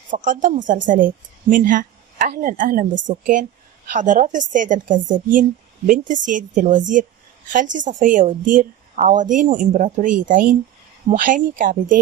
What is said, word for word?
فقدم مسلسلات منها أهلا أهلا بالسكان، حضرات السادة الكذابين، بنت سيادة الوزير، خالتي صفية والدير، عوضين وإمبراطورية عين، محامي كعبدان.